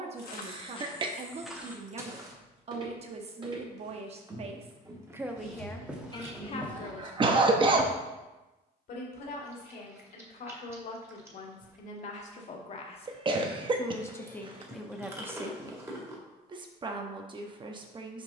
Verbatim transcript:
with the trunk and looked even younger, owing to his smooth, boyish face, curly hair, and half-girlish body. But he put out his hands and caught the reluctant ones in a masterful grasp. Foolish to think it would ever suit me. This brown will do for a spring